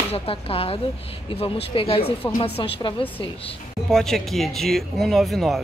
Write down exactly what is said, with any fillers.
de atacado e vamos pegar as informações para vocês. O pote aqui de um real e noventa e nove